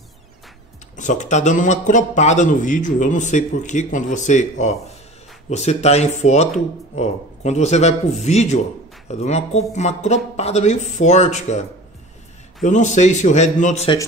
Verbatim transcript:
Só que tá dando uma cropada no vídeo, eu não sei porquê. Quando você, ó, você tá em foto, ó, quando você vai pro vídeo, ó, tá dando uma, uma cropada meio forte, cara. Eu não sei se o Redmi Note sete